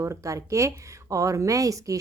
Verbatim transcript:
और करके और मैं इसकी